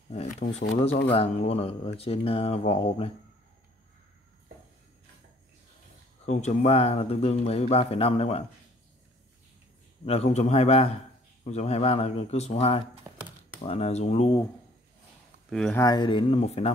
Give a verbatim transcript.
Đấy, thông số rất rõ ràng luôn ở, ở trên vỏ hộp này. không chấm ba là tương đương với ba phẩy năm đấy các bạn. Là không chấm hai ba. không chấm hai ba là cước số hai. Các bạn là dùng lu từ hai đến một phẩy năm.